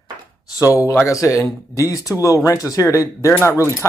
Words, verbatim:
So like I said, and these two little wrenches here, they, they're not really tight.